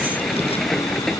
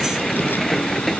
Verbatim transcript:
(no speech)